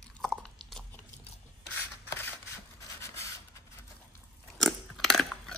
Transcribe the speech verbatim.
(no speech)